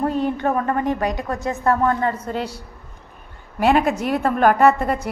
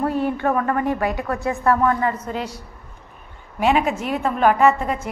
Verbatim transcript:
ఈ ఇంట్లో ఉండమని బయటకు వచ్చేస్తాము అన్నాడు సురేష్. మేనక జీవితంలో హఠాత్తుగా